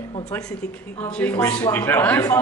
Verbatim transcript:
On dirait que c'est écrit. Oui, c'est écrit.